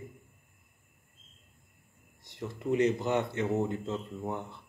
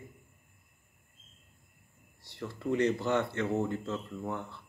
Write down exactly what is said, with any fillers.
sur tous les braves héros du peuple noir.